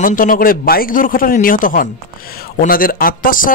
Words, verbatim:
অনন্তনগরে bike দুর্ঘটনায় নিহত হন। ওনাদের আত্মার